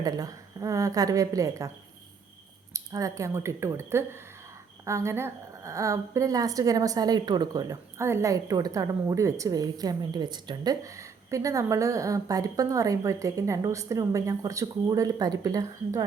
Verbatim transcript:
ഉണ്ടല്ലോ കറിവേപ്പിലയൊക്കെ അതൊക്കെ അങ്ങോട്ട് ഇട്ട് കൊടുത്ത് അങ്ങനെ പിന്നെ ലാസ്റ്റ് ഗരം മസാല ഇട്ട് കൊടുക്കുമല്ലോ, അതെല്ലാം ഇട്ട് കൊടുത്ത് അവിടെ മൂടി വെച്ച് വേവിക്കാൻ വേണ്ടി വെച്ചിട്ടുണ്ട്. പിന്നെ നമ്മൾ പരിപ്പെന്ന് പറയുമ്പോഴത്തേക്കും രണ്ട് ദിവസത്തിന് മുമ്പ് ഞാൻ കുറച്ച് കൂടുതൽ പരിപ്പിൽ എന്തോ